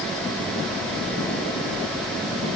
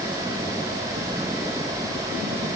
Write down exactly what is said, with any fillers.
(no speech)